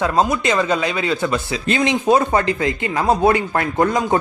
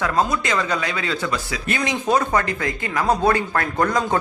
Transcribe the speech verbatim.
sir மம்முட்டி அவர்கள் library வச்ச bus evening four forty ஃபைவ்க்கு நம்ம போர்டிங் பாயிண்ட் கொல்லம்